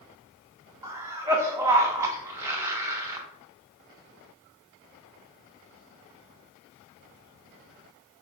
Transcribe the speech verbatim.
(no speech)